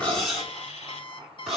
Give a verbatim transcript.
(no speech)